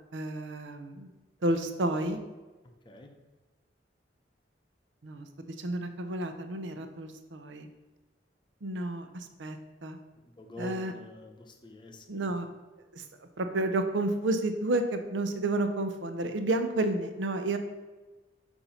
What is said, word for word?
Ehm, Tolstoj? Okay. No, sto dicendo una cavolata, non era Tolstoj. No, aspetta. Gogol, Ehm, Dostoevskij. no, st proprio li ho confusi due che non si devono confondere. Il bianco e il ne no, io